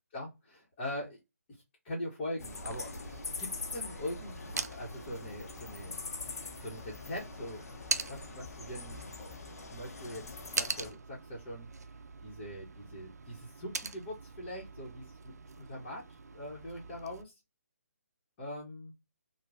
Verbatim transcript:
Klar. Äh, ich kann dir vorher aber gibt's denn irgendwie also so 'ne so 'ne so 'n Rezept, so was was du denn zum Beispiel jetzt sagst ja sagst ja schon, diese diese dieses Suppengewürz vielleicht, so dieses mit Glutamat, äh, höre ich da raus. Ähm